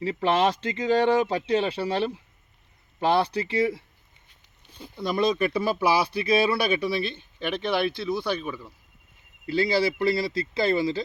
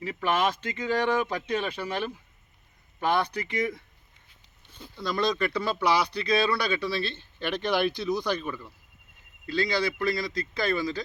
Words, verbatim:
ഇനി പ്ലാസ്റ്റിക് കയറ് പറ്റിയല്ല, പക്ഷെ എന്നാലും പ്ലാസ്റ്റിക് നമ്മൾ കെട്ടുമ്പോൾ പ്ലാസ്റ്റിക് കയറുകൊണ്ടാണ് കെട്ടുന്നെങ്കിൽ ഇടയ്ക്ക് അത് അഴിച്ച് ലൂസാക്കി കൊടുക്കണം. ഇല്ലെങ്കിൽ അത് എപ്പോഴും ഇങ്ങനെ തിക്കായി വന്നിട്ട്